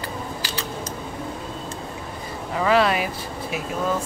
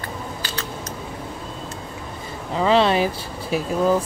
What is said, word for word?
Alright, take a little